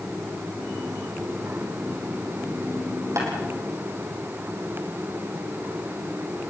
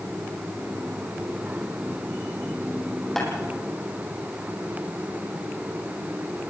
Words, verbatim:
(no speech)